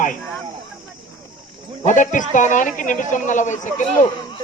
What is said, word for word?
మొదటి స్థానానికి నిమిషం నలభై సెకండ్లు